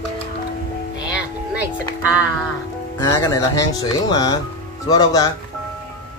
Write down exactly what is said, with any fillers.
Nè, cái này xịt à. À, cái này là hang xuyển mà. Xua đâu ta?